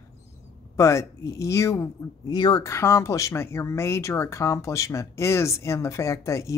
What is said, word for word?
But you, your accomplishment, your major accomplishment is in the fact that you